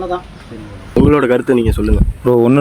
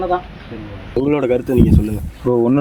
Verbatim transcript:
உங்களோட கருத்து நீங்கள் சொல்லுங்கள் ப்ரோ. ஒன்று